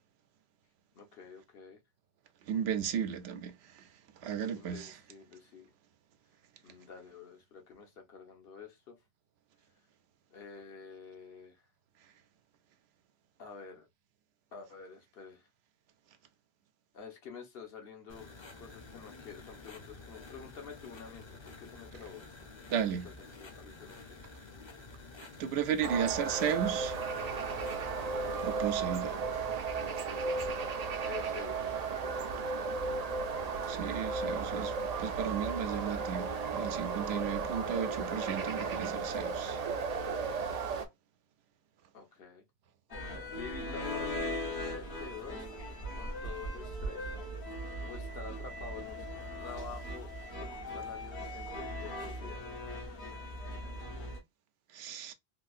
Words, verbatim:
Ok, ok. Invencible también. Hágale pues. Invencible, sí. Dale, bro, espera que me está cargando esto. Eh, a ver, a ver, espere. Ah, es que me están saliendo cosas que no quiero, son preguntas que no... Pregúntame tú una mientras porque se me trabó. Dale. Ahorita te, ahorita te digo. ¿Tú preferirías ser Zeus o Poseidón? Eh, Zeus. Sí, Zeus es, pues para mí es más llamativo. El cincuenta y nueve punto ocho por ciento prefiere ser Zeus. Ok. Vivir la vida de dos con todo el estrés o estar atrapado en un trabajo con un salario decente todos los días.